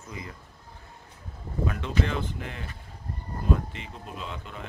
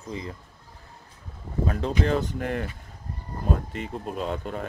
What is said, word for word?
हुई है। अंडों पे उसने मोती को भगा तो रहा है।